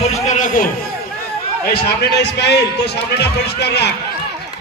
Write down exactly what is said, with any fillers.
পরিষ্কার রাখো। এই সামনেটা ইসমাইল, তো সামনেটা পরিষ্কার রাখ।